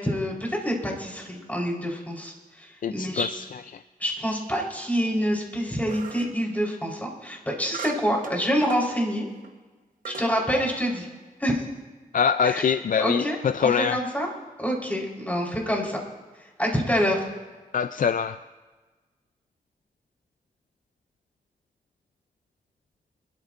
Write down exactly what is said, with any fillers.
Euh, peut-être des pâtisseries en Île-de-France. Des Mais petites je, pâtisseries, ok. je pense pas qu'il y ait une spécialité Île-de-France, hein. Bah, tu sais quoi? Je vais me renseigner. Je te rappelle et je te dis. Ah, ok, bah Ok? oui, pas de On fait problème. comme ça? Ok, bah on fait comme ça. À tout à l'heure. À tout à l'heure.